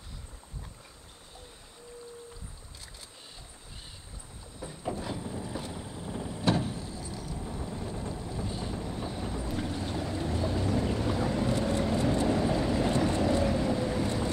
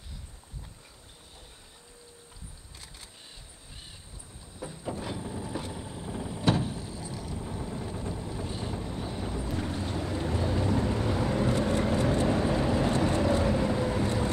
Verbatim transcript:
(no speech)